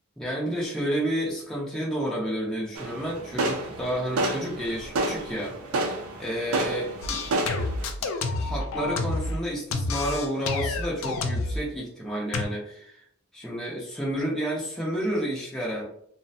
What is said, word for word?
Yani bir de şöyle bir sıkıntıyı doğurabilir diye düşünüyorum ben. Çocuk daha hani çocuk ya, yaşı küçük ya. Ee, hakları konusunda istismara uğraması da çok yüksek ihtimal yani. Şimdi sömürü yani sömürür işveren.